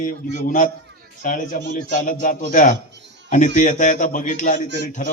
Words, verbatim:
म्हणजे उन्हात शाळेच्या मुली चालत जात होत्या आणि ते येता येता बघितलं आणि त्यांनी ठरवलं